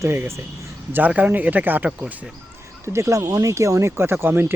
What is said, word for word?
হয়ে গেছে, যার কারণে এটাকে আটক করছে। তো দেখলাম অনেকে অনেক কথা কমেন্টে